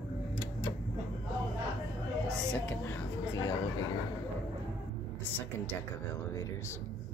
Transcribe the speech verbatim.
The second half of the elevator, the second deck of elevators.